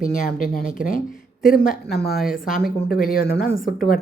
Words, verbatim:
அப்படின்னு நினைக்கிறேன். திரும்ப நம்ம சாமி கும்பிட்டு வெளியே வந்தோம்னா அந்த சுற்று